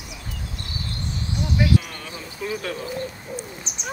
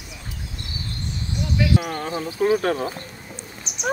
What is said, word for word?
Ah, no, no, no.